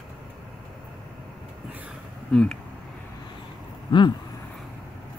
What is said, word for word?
Mm. Mm.